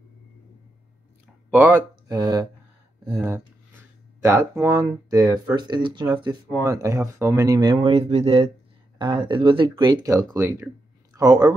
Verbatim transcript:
But uh, uh, that one, the first edition of this one, I have so many memories with it, and it was a great calculator. However,